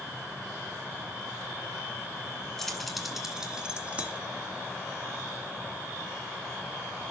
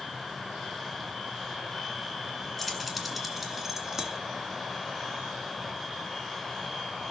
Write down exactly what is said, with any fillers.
(no speech)